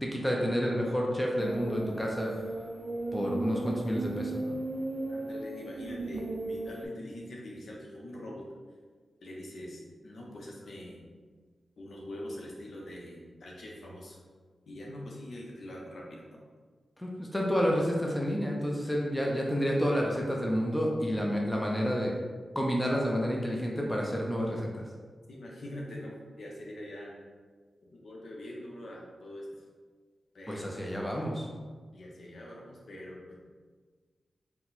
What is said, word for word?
te quita de tener el mejor chef del mundo en tu casa por unos cuantos miles de pesos, ¿no? Ándale, imagínate invitar la inteligencia artificial como un robot. Le dices, no, pues hazme unos huevos al estilo de tal chef famoso. Y ya no, pues sí, ahorita te lo hago rápido, ¿no? Pues están todas las recetas en línea, entonces él ya, ya tendría todas las recetas del mundo y la, la manera de combinarlas de manera inteligente para hacer nuevas recetas. Imagínate, ¿no? Ya sería ya un golpe bien duro a todo esto. Pues hacia Pero, allá vamos. y hacia allá vamos, pero